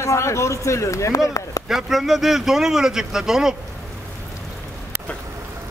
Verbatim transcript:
Sana doğru söylüyorum. Bunlar depremde değil, donup ölecekler, donup.